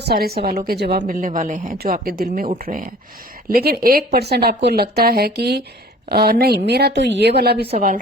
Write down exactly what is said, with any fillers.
सारे सवालों के जवाब मिलने वाले हैं जो आपके दिल में उठ रहे हैं, लेकिन एक परसेंट आपको लगता है कि आ, नहीं मेरा तो ये वाला भी सवाल